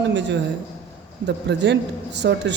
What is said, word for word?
में जो है द प्रेजेंट शॉर्ट